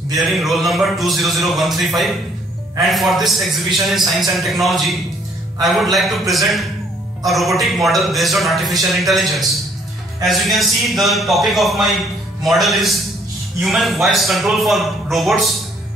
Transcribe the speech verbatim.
bearing roll number two zero zero one three five, and for this exhibition in science and technology, I would like to present a robotic model based on artificial intelligence. As you can see, the topic of my model is human voice control for robots